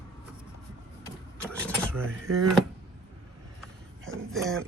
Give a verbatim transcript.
Place this right here. And then